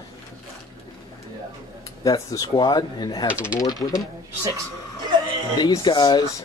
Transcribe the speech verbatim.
That's the squad, and it has a Lord with them. Six. Yes. These guys